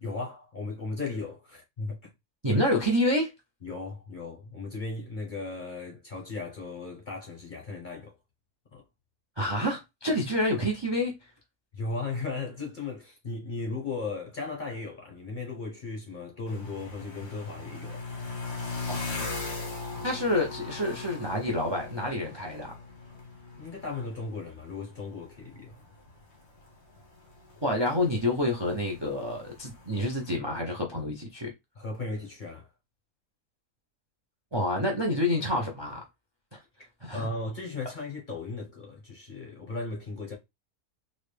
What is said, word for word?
有啊，我们我们这里有。你们那儿有 K T V？有有，我们这边那个乔治亚州大城市亚特兰大有。嗯啊，这里居然有 K T V？有啊，你看这这么，你你如果加拿大也有吧？你那边如果去什么多伦多或是温哥华也有啊。他是是是哪里老板哪里人开的啊？应该大部分都中国人吧？如果是中国 K T V 的话。哇，然后你就会和那个自你是自己吗？还是和朋友一起去？和朋友一起去啊。哇，那那你最近唱什么啊？呃，我最近喜欢唱一些抖音的歌，就是我不知道你有没有听过叫